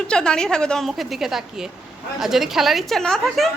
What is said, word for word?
চুপচাপ দাঁড়িয়ে থাকবে তোমার মুখের দিকে তাকিয়ে। আর যদি খেলার ইচ্ছা না থাকে